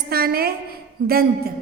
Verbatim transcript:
स्थाने दंत